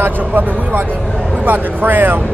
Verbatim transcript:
Not your brother. We about to, we about to cram